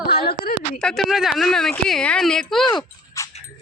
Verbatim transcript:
ভালো করে তা তোমরা জানো না নাকি? হ্যাঁ নেকু